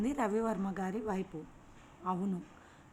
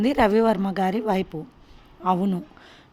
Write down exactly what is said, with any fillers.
రవివర్మ గారి వైపు. అవును,